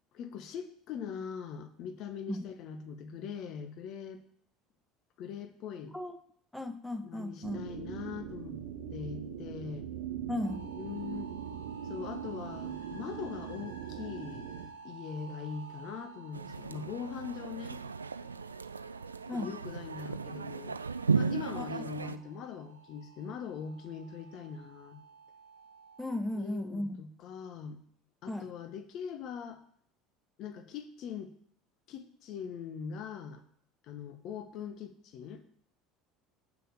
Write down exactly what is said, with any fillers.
結構シックな見た目にしたいかなと思って、グレー、グレー、グレーっぽいうん、うん、うん、のにしたいなと思っていて、うん。うーん、そう、あとは窓が大きい家がいいかなと思うんですよ。まあ、防犯上ね、まあ、良うん。くないんだろうけども、まあ、今の家の割と窓は大きいんですけど、窓を大きめに撮りたいなうん、うん、っていううん、のとうん。か、あとはい。はできれば、なんかキッチン、キッチンが、あの、オープンキッチン